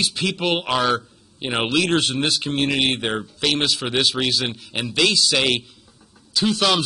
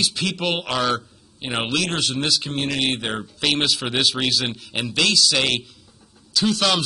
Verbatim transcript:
these people are, you know, leaders in this community. They're famous for this reason, and they say two thumbs